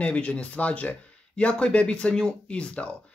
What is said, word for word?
neviđene svađe, iako je Bebica nju izdao.